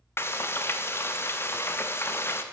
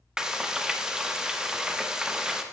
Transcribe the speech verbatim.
(no speech)